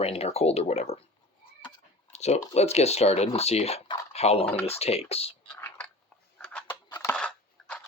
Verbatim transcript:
raining or cold or whatever. So let's get started and see how long this takes.